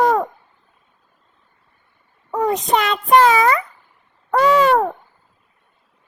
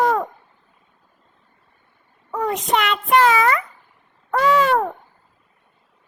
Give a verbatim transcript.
उषाचं उ